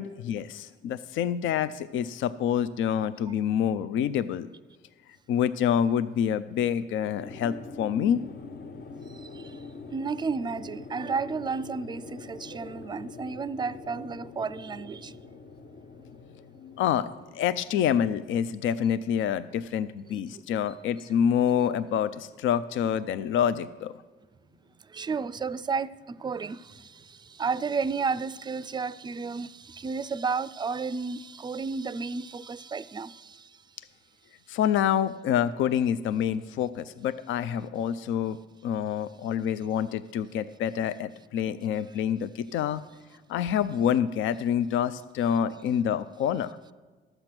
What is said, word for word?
Yes, the syntax is supposed uh, to be more readable, which uh, would be a big uh, help for me. Mm, I can imagine. I tried to learn some basics H T M L once, and even that felt like a foreign language. Uh, H T M L is definitely a different beast. Uh, it's more about structure than logic, though. True. So, besides coding, are there any other skills you are curious curious about, or in coding the main focus right now? For now, uh, coding is the main focus, but I have also uh, always wanted to get better at play, uh, playing the guitar. I have one gathering dust uh, in the corner.